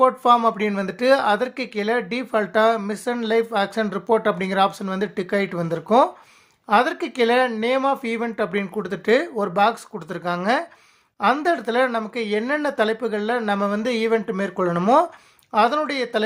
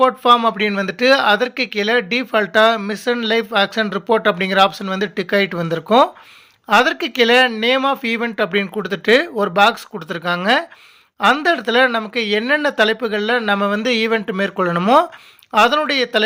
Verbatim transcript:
Report form அப்படின்னு வந்துட்டு அதற்கு கீழே டிஃபால்ட்டாக மிஷன் லைஃப் ஆக்ஷன் ரிப்போர்ட் அப்படிங்கிற ஆப்ஷன் வந்து டிக் ஆகிட்டு வந்திருக்கும். அதற்கு கீழே நேம் ஆஃப் ஈவெண்ட் அப்படின்னு கொடுத்துட்டு ஒரு பாக்ஸ் கொடுத்துருக்காங்க. அந்த இடத்துல நமக்கு என்னென்ன தலைப்புகளில் நம்ம வந்து ஈவெண்ட் மேற்கொள்ளணுமோ அதனுடைய தலை